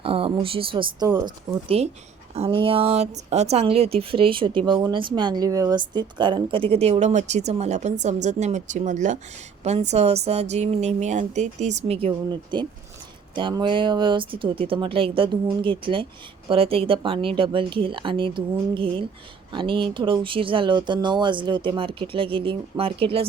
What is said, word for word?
मुशी स्वस्त हो होती आणि चांगली होती, फ्रेश होती. बघूनच मी आणली व्यवस्थित, कारण कधी कधी एवढं मच्छीचं मला पण समजत नाही मच्छीमधलं, पण सहसा जी मी नेहमी आणते तीच मी घेऊन येते, त्यामुळे व्यवस्थित होती. तर म्हटलं एकदा धुवून घेतलं आहे, परत एकदा पाणी डबल घेईल आणि धुवून घेईल. आणि थोडं उशीर झालं होतं, नऊ वाजले होते. मार्केटला गेली मार्केटला